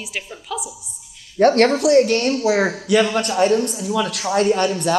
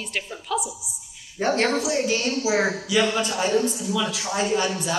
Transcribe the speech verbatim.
these different puzzles. Yep, you ever play a game where you have a bunch of items and you want to try the items out?